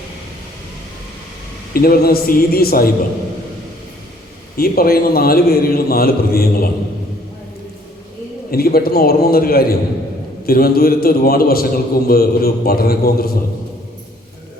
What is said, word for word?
പിന്നെ വരുന്നത് സീതി സാഹിബാണ്. ഈ പറയുന്ന നാല് പേരുകൾ നാല് പ്രതീകങ്ങളാണ്. എനിക്ക് പെട്ടെന്ന് ഓർമ്മ വന്നൊരു കാര്യം, തിരുവനന്തപുരത്ത് ഒരുപാട് വർഷങ്ങൾക്ക് മുമ്പ് ഒരു പഠന കോൺഗ്രസ് നടന്നു.